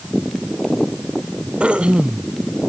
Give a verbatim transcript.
(no speech)